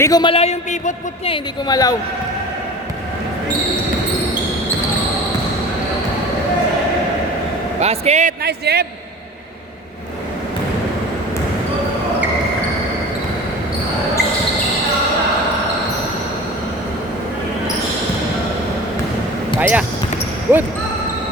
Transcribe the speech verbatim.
Hindi ko malaw yung pivot-put niya, hindi ko malaw. Basket! Nice, Jeb! Kaya. Good!